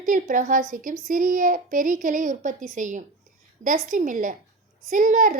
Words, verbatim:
இருட்டில் பிரகாசிக்கும் சிறிய பெரிகளை உற்பத்தி செய்யும். Dusty Miller silver